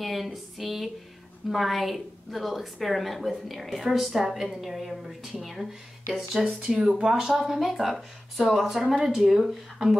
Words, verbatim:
and see my little experiment with Nerium. The first step in the Nerium routine is just to wash off my makeup. So that's what I'm going to do. I'm